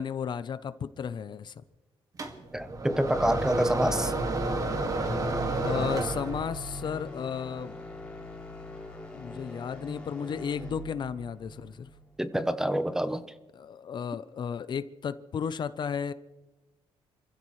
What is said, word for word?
ने वो राजा का पुत्र है ऐसा। कितने प्रकार के होते हैं समास? अ, समास सर अ, मुझे याद नहीं है, पर मुझे एक दो के नाम याद है सर सिर्फ। जितने पता है वो बता दो। अ, अ, एक तत्पुरुष आता है,